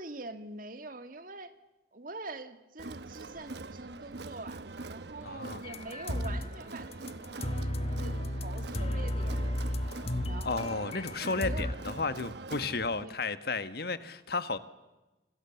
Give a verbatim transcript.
也没有，因为我也真的支线主线都做完了，然后也没有完全把头狩猎点。哦，那种狩猎点的话就不需要太在意，因为它好。